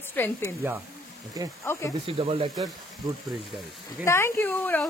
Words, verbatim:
strengthen. Yeah. Okay. Okay. So this is double decker root bridge, guys. Okay. Thank you, Rahul.